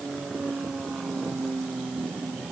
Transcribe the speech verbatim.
(no speech)